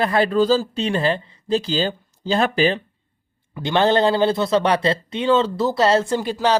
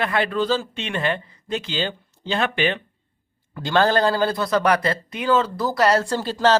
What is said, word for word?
Hydrogen तीन है। देखिए यहाँ पे दिमाग लगाने वाली थोड़ा सा बात है, तीन और दो का एलसीएम कितना